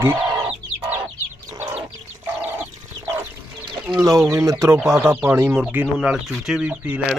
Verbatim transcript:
ਲਓ ਵੀ ਮਿੱਤਰੋ ਪਾਤਾ ਪਾਣੀ ਮੁਰਗੀ ਨੂੰ, ਨਾਲ ਚੂਚੇ ਵੀ ਪੀ ਲੈਣ।